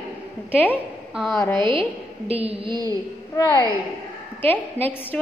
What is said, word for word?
Okay, R I D E, ride. Okay, next one.